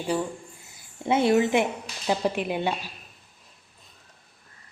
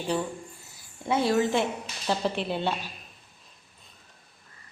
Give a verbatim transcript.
ಇದು ಎಲ್ಲ ಇವಳದೆ ಚಪಾತಿಲೆಲ್ಲ